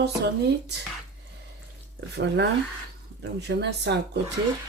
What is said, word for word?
Solide. Voilà. Donc je mets ça à côté.